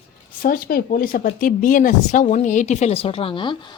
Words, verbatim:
Search by போலீஸை பற்றி பிஎன்எஸ்எஸில் one eighty ஃபைவ்ல சொல்கிறாங்க.